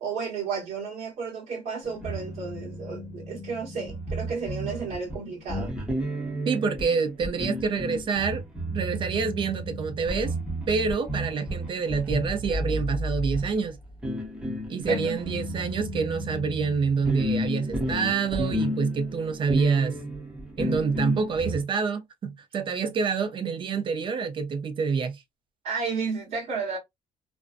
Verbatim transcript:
O bueno, igual yo no me acuerdo qué pasó, pero entonces es que no sé, creo que sería un escenario complicado. Sí, porque tendrías que regresar, regresarías viéndote como te ves, pero para la gente de la Tierra sí habrían pasado diez años. Y serían diez años que no sabrían en dónde habías estado y pues que tú no sabías en dónde tampoco habías estado. O sea, te habías quedado en el día anterior al que te fuiste de viaje. Ay, me hiciste acordar